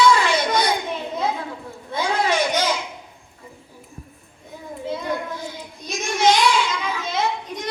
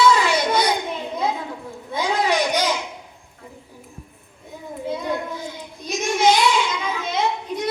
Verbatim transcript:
இதுவே